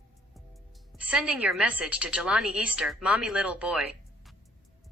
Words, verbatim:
Sending your message to Jelani Easter, mommy little boy.